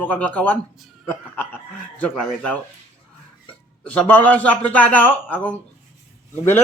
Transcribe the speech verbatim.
Mukhang lakawan. Joke lang, itaw. Sabaw lang sa aplitada, oh. Akong nabili.